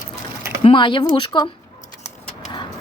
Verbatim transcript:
Має вушко.